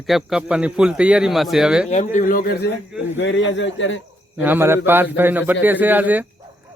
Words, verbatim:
Cap કાપવાની ફૂલ તૈયારીમાં છે હવે. એમટી વ્લોગર છે, જોઈ રહ્યા છો અત્યારે. અમારા પાર્થભાઈ નો બર્થડે છે આજે.